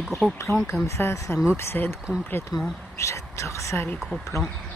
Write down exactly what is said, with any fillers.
Gros plans comme ça, ça m'obsède complètement. J'adore ça, les gros plans.